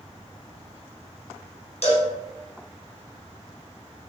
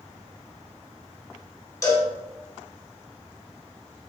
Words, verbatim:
(no speech)